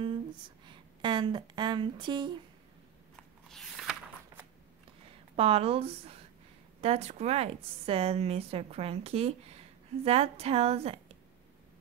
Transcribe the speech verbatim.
and empty bottles. That's great, said Mister Cranky. That tells